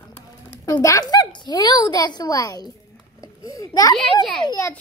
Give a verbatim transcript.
That's a kill this way. That's yeah, yeah.